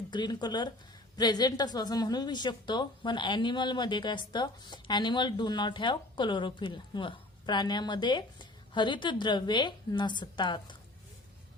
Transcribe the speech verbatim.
Green colour present असतो असं म्हणू शकतो, पण ॲनिमल मध्ये काय असतं, animal do not have chlorophyll, प्राण्यामध्ये हरितद्रव्ये नसतात.